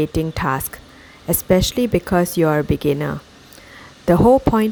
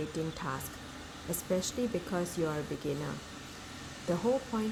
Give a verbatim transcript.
task, especially because you're a beginner. The whole point